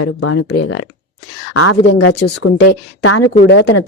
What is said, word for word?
భానుప్రియ గారు. ఆ విధంగా చూసుకుంటే తాను కూడా తన